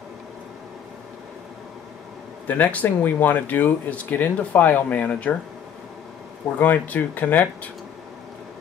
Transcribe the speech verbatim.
The next thing we want to do is get into File Manager. We're going to connect